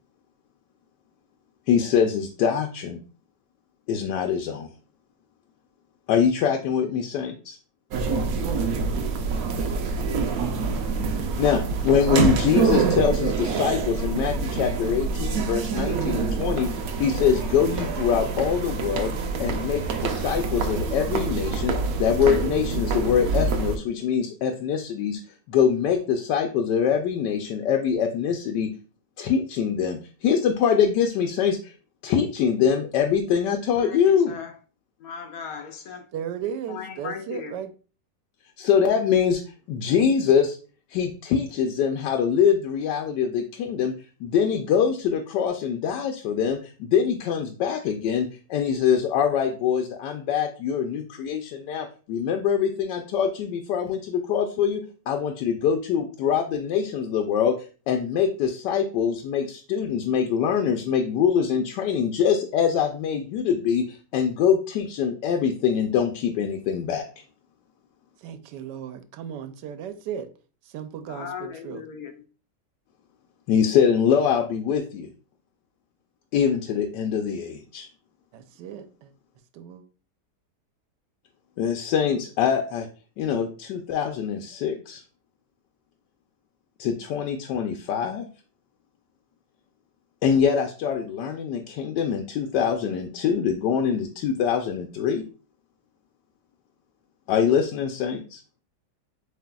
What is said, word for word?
He says his doctrine is not his own. Are you tracking with me, saints? Now, when, when Jesus tells his disciples in Matthew chapter eighteen, verse nineteen and twenty, he says, go ye throughout all the world and make disciples of every nation. That word nation is the word ethnos, which means ethnicities. Go make disciples of every nation, every ethnicity, teaching them. Here's the part that gets me, saints. Teaching them everything I taught you. Sir. My God, it's simple. There it is. That's it, right? So that means Jesus, he teaches them how to live the reality of the kingdom. Then he goes to the cross and dies for them. Then he comes back again and he says, all right, boys, I'm back. You're a new creation now. Remember everything I taught you before I went to the cross for you? I want you to go to throughout the nations of the world and make disciples, make students, make learners, make rulers in training, just as I've made you to be, and go teach them everything and don't keep anything back. Thank you, Lord. Come on, sir. That's it. Simple gospel truth. He said, and lo, I'll be with you, even to the end of the age. That's it. That's the word. And saints, I, I, you know, two thousand six to twenty twenty-five, and yet I started learning the kingdom in two thousand two to going into two thousand three. Are you listening, saints?